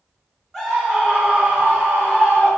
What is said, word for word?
(no speech)